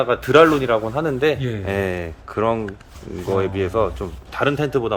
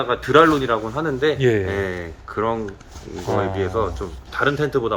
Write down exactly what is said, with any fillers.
드랄론이라고 하는데 예. 예, 그런 거에 아. 비해서 좀 다른 텐트보다